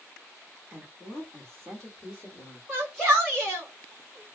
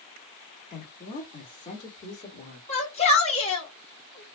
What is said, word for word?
And what a centerpiece of work. I'll kill you!